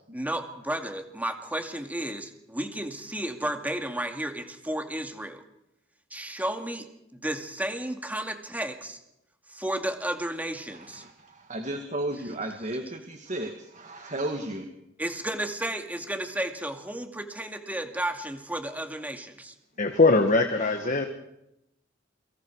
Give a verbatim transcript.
No, brother, my question is, we can see it verbatim right here. It's for Israel. Show me the same kind of text for the other nations. I just told you, Isaiah fifty-six tells you. It's gonna say, it's gonna say, to whom pertaineth the adoption for the other nations. And for the record, Isaiah